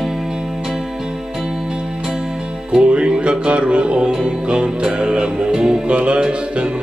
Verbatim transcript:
Kuinka karu onkaan täällä muukalaisten